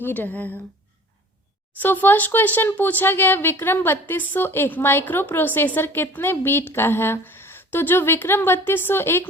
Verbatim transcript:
ही रहे हैं। So first question पूछा गया विक्रम बत्तीस सौ एक माइक्रो प्रोसेसर कितने बीट का है। तो जो विक्रम बत्तीस सौ एक